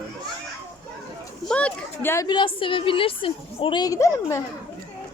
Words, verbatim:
Bak gel biraz sevebilirsin. Oraya gidelim mi?